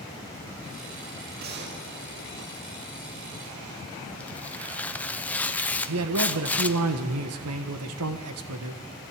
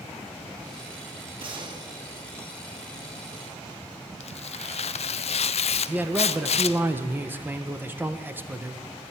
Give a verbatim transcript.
He had read but a few lines when he exclaimed with a strong expletive,